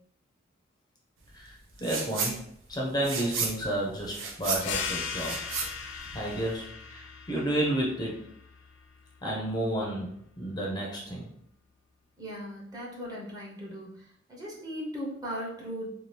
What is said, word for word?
Fair point. Sometimes these things are just part of the job. I guess you deal with it and move on the next thing. Yeah, that's what I'm trying to do. I just need to power through